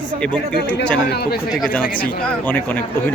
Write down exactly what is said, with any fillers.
এবং ইউটিউব চ্যানেলের পক্ষ থেকে জানাচ্ছি অনেক অনেক অভিনন্দন।